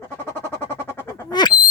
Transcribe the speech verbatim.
(no speech)